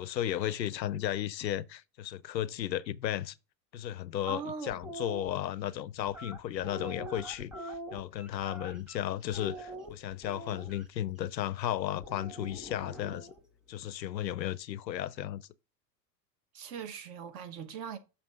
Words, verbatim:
有时候也会去参加一些就是科技的 event，就是很多讲哦，座啊那种招聘会啊那种也会去，然后跟他们交就是互相交换 LinkedIn 的账号啊，关注一下这样子，就是询问有没有机会啊这样子。确实，我感觉这样